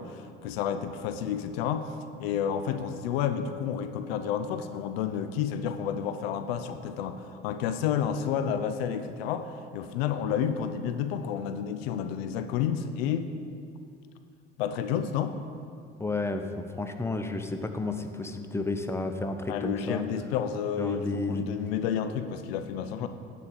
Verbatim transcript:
que ça aurait été plus facile, et cetera. Et euh, en fait, on se disait, ouais, mais du coup, on récupère De'Aaron Fox, mais on donne euh, qui? Ça veut dire qu'on va devoir faire l'impasse sur peut-être un, un Castle, un Swan, un Vassell, et cetera. Et au final, on l'a eu pour des miettes de pain, quoi. On a donné qui? On a donné Zach Collins et Patrick Jones, non? Ouais, franchement, je sais pas comment c'est possible de réussir à faire un trade ah, comme ça. Le G M des Spurs, euh, il faut qu'on lui donne une médaille, un truc, parce qu'il a fait ma sorte là.